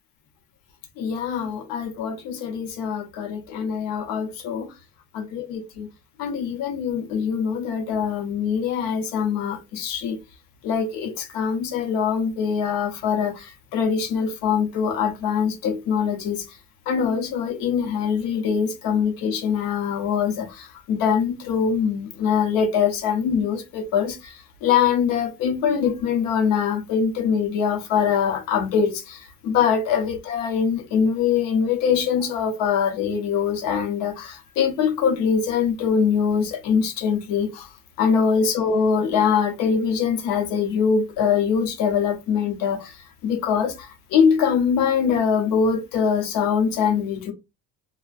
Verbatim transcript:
Yeah, I, what you said is uh, correct, and I al- also agree with you. And even you, you know that uh, media has some uh, history, like it comes a long way uh, for a traditional form to advanced technologies. And also in early days, communication uh, was done through mm, uh, letters and newspapers, and uh, people depend on uh, print media for uh, updates, but uh, with the in, invi- invitations of uh, radios and uh, people could listen to news instantly. And also uh, televisions has a huge, uh, huge development uh, because it combined uh, both uh, sounds and visuals.